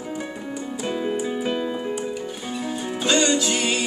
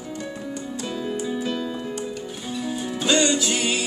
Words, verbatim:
Legend.